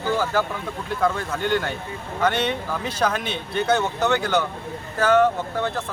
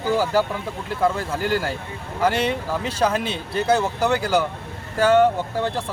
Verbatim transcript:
तो अद्यापर्यंत कुठली कारवाई झालेली नाही आणि अमित शहांनी जे काही वक्तव्य केलं त्या वक्तव्याच्या